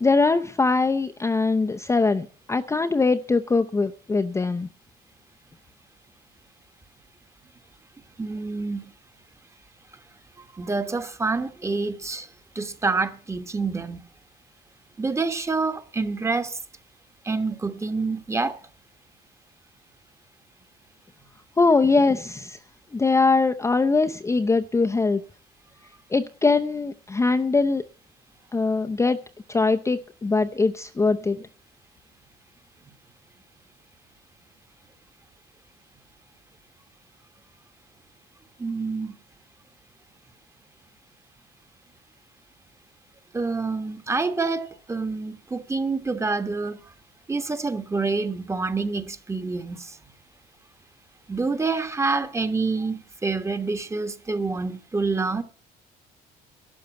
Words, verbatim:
There are five and seven. I can't wait to cook with, with them. Hmm, that's a fun age to start teaching them. Do they show interest in cooking yet? Oh, yes, they are always eager to help. It can handle uh, get chaotic, but it's worth it. Um, I bet um, cooking together is such a great bonding experience. Do they have any favorite dishes they want to learn?